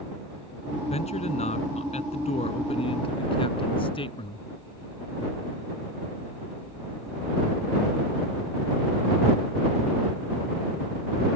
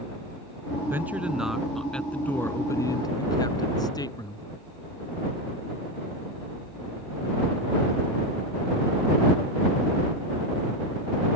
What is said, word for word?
ventured a knock at the door opening into the captain's stateroom.